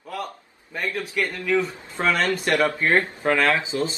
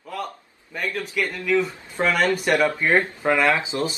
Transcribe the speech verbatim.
Well, Magnum's getting a new front end set up here, front axles.